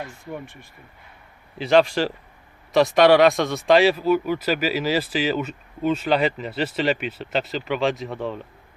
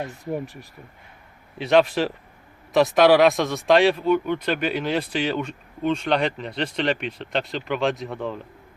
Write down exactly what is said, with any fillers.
złączyć to. I zawsze ta stara rasa zostaje u, u ciebie i no jeszcze je uszlachetniasz, jeszcze lepiej, tak się prowadzi hodowla.